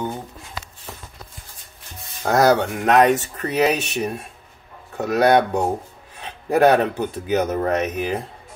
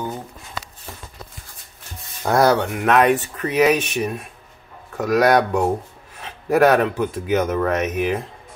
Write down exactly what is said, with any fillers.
I have a nice creation collabo that I done put together right here.